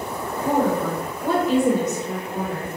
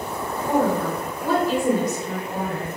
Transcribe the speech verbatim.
Horror, what is an obscure corner?